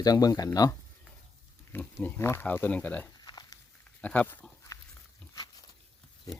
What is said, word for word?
จังเบิ่งกันเนาะนี่หัวขาวตัวหนึ่งก็ได้นะครับนี่